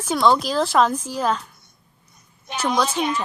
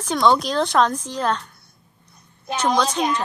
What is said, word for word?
似冇幾多喪屍啦，全部清場。